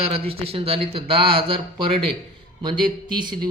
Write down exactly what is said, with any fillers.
registration झाली तर दहा हजार पर डे म्हणजे तीस दिवस